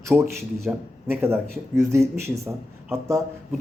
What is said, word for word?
çoğu kişi diyeceğim. Ne kadar kişi? yüzde yetmiş insan. Hatta bu